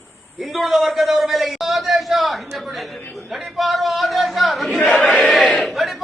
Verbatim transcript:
ಹಿಂದುಳಿದ ವರ್ಗದವರ ಮೇಲೆ ಆದೇಶ ಹಿಂದೆ ಪಡೆಯಿರಿ. ಗಡಿಪಾರು ಆದೇಶ